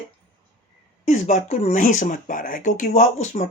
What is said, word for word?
इस बात को नहीं समझ पा रहा है, क्योंकि वह उस